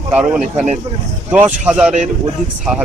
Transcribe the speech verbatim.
কারণ এখানে দশ হাজারের অধিক সাহাবী